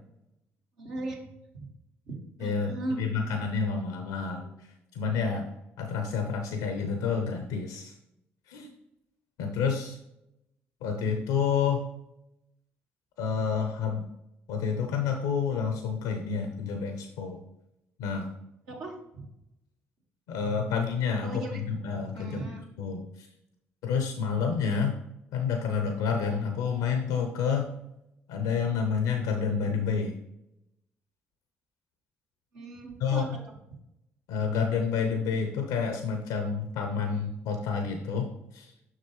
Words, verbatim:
Mahal ya? Ya, Oh, tapi makanannya emang mahal-mahal. Cuman ya atraksi-atraksi kayak gitu tuh gratis. Nah terus waktu itu eh hab- waktu itu kan aku langsung ke ini ya ke Job Expo. Nah apa? eh, paginya aku Oh, ke, Jawa. eh, ke Job Hmm. Expo. Terus malamnya kan udah kelar udah kelar kan. Aku main tuh ke ada yang namanya Garden by the Bay. Hmm. Itu Itu apa tuh? eh, Garden by the Bay itu kayak semacam taman kota gitu.